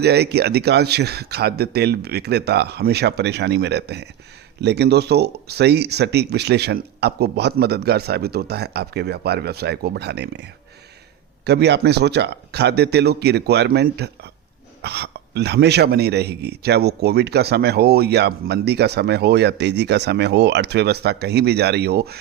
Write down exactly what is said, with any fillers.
जाए कि अधिकांश खाद्य तेल विक्रेता हमेशा परेशानी में रहते हैं, लेकिन दोस्तों सही सटीक विश्लेषण आपको बहुत मददगार साबित होता है आपके व्यापार व्यवसाय को बढ़ाने में। कभी आपने सोचा खाद्य तेलों की रिक्वायरमेंट हमेशा बनी रहेगी, चाहे वो कोविड का समय हो या मंदी का समय हो या तेज़ी का समय हो, अर्थव्यवस्था कहीं भी जा रही हो,